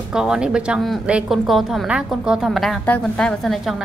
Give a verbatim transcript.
co này bên trong đây con co thầm đá con co thầm đá tới phần tay và sân này trong